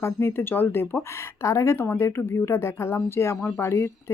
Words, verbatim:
কাঁদনিতে জল দেব। তার আগে তোমাদের একটু ভিউটা দেখালাম যে আমার বাড়ির